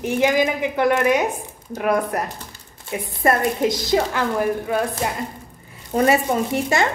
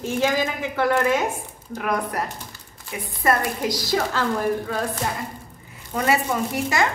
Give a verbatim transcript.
Y ya vieron qué color es, rosa. Que sabe que yo amo el rosa. Una esponjita